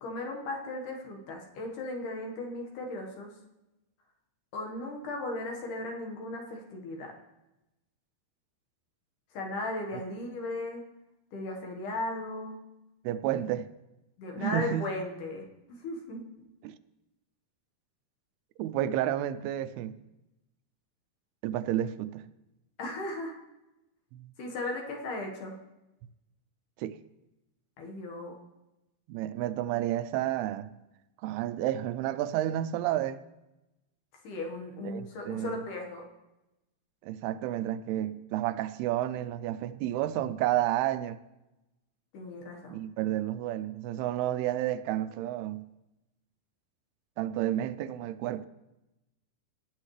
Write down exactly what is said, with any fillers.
comer un pastel de frutas hecho de ingredientes misteriosos o nunca volver a celebrar ninguna festividad. O sea, nada de días libres, de día feriado, De puente. de nada de puente. Pues claramente sí, el pastel de fruta. Sin saber de qué está hecho. Sí, Ay, Dios. me, me tomaría esa... Ah, Es es una cosa de una sola vez. Sí, es un, un, so- un solo Este, riesgo. exacto, mientras que las vacaciones, los días festivos son cada año Tienes razón. y perderlos duele. Esos son los días de descanso, tanto de mente como de cuerpo.